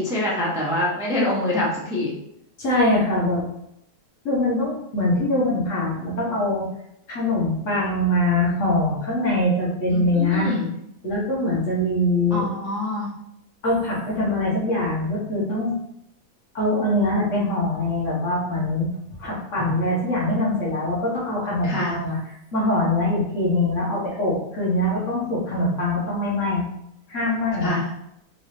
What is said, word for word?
ใช่ไหมคะแต่ว่าไม่ได้ลงมือทำสักทีใช่ค่ะแบบคือมันต้องเหมือนที่ดูมันผ่านแล้วก็เอาขนมปังมาห่อข้างในจะเป็นเนื้อแล้วก็เหมือนจะมีอ๋อเอาผักไปทำอะไรสักอย่างก็คือต้องเอาเนื้อไปห่อในแบบว่าเหมือนผักปั่นอะไรสักอย่างที่ทำเสร็จแล้วแล้วก็ต้องเอาขนมปังมามาห่อเนื้ออีกทีนึงแล้วเอาไปอบคือเนื้อก็ต้องสุกขนมปังก็ต้องไม่ไหม้ห้ามไหม้ค่ะ